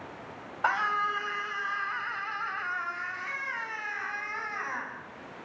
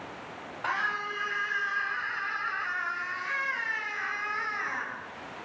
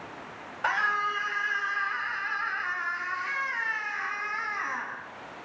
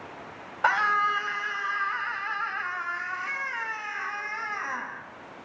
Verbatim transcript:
(no speech)